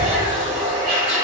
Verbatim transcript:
(no speech)